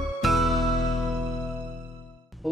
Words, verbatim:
(no speech)